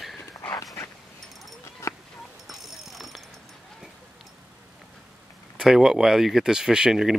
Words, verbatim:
Tell you what, while you get this fish in, you're going to